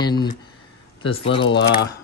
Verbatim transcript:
in this little uh,